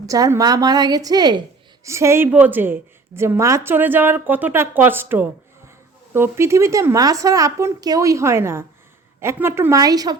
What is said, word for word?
যার মা মারা গেছে সেই বোঝে যে মা চলে যাওয়ার কতটা কষ্ট। তো পৃথিবীতে মা ছাড়া আপন কেউই হয় না, একমাত্র মাই সব